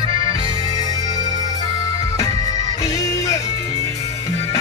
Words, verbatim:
(no speech)